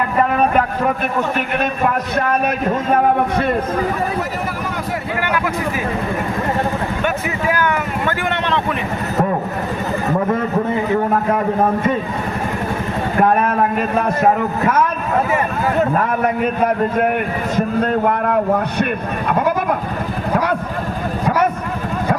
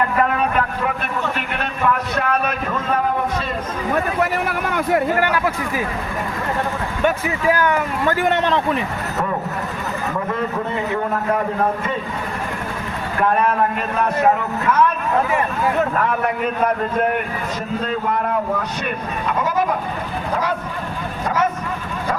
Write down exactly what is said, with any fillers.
प्रति कुस्ती केली पाचशे आलं घेऊन जावा बक्षीस मध्ये मध्ये नका म्हणा शेर इकडे ना बक्षीस दे बक्षीस त्या मध्ये नका म्हणा कोणी हो मध्ये कोणी येऊ नका विनंती काळ्या रंगीतला शाहरुख खान लाल रंगीतला विजय शिंदे वारा वाशी बाबा बाबा